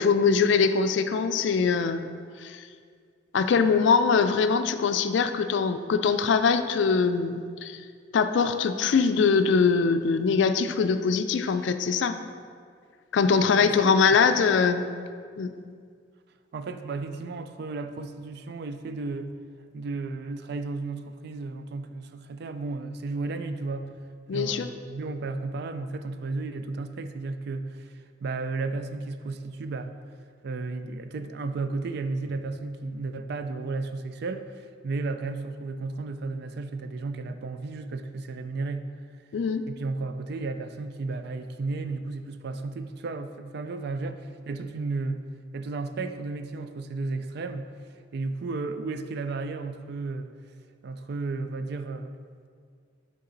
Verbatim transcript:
faut mesurer les conséquences et euh, à quel moment euh, vraiment tu considères que ton, que ton travail te, t'apporte plus de, de, de négatif que de positif, en fait, c'est ça. Quand ton travail te rend malade... Euh... En fait, bah, effectivement, entre la prostitution et le fait de, de travailler dans une entreprise en tant que secrétaire, bon, euh, c'est le jour et la nuit, tu vois. Bien sûr. Nous, on peut pas la comparer, mais en fait, entre les deux, il y a tout un spectre. C'est-à-dire que bah, la personne qui se prostitue, bah, euh, il y a peut-être un peu à côté, il y a le métier de la personne qui n'a pas de relation sexuelle, mais elle va quand même se retrouver contrainte de faire des massages faits à des gens qu'elle n'a pas envie juste parce que c'est rémunéré. Mmh. Et puis encore à côté, il y a la personne qui bah, est kiné, mais du coup, c'est plus pour la santé. Puis tu vois, enfin, enfin, il y a toute une, il y a tout un spectre de métiers entre ces deux extrêmes. Et du coup, euh, où est-ce qu'est la barrière entre, euh, entre on va dire, euh,